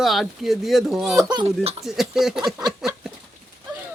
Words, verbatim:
আটকে দিয়ে ধোঁয়া দিচ্ছে।